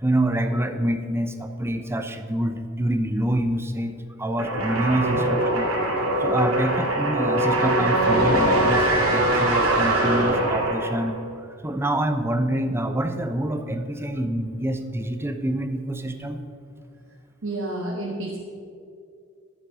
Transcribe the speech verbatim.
You know, regular maintenance upgrades are scheduled during low usage hours to minimize disruption. So, uh, backup you know, system and failure managers ensures continuous operation. So now I'm wondering, uh, what is the role of N P C I in India's digital payment ecosystem? Yeah, N P C